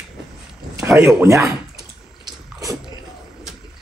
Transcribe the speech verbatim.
还有呢。